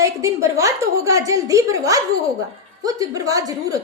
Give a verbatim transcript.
एक दिन बर्बाद तो होगा, जल्दी बर्बाद वो होगा, वो तो बर्बाद जरूर होता है।